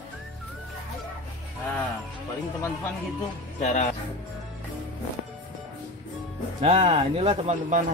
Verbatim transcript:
Nah, paling teman-teman gitu cara. Nah, inilah teman-teman